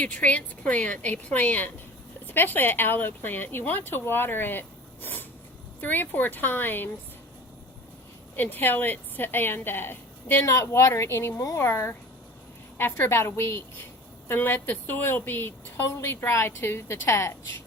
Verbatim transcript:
To transplant a plant, especially an aloe plant, you want to water it three or four times until it's, and uh, then not water it anymore after about a week, and let the soil be totally dry to the touch.